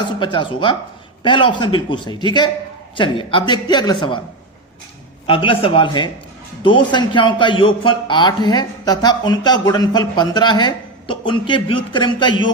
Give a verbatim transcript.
सौ पचास होगा। पहला ऑप्शन बिल्कुल सही, ठीक है। चलिए अब देखते हैं अगला सवाल। अगला सवाल है, दो संख्याओं का योगफल आठ है तथा उनका गुणनफल पंद्रह है, तो उनके व्युत्क्रम का योग